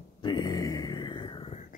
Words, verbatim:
Beard.